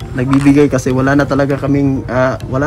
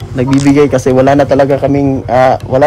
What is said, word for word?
nagbibigay kasi wala na talaga kaming uh, wala